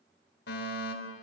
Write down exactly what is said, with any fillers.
(no speech)